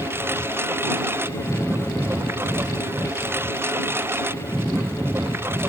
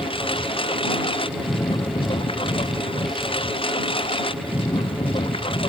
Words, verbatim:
(no speech)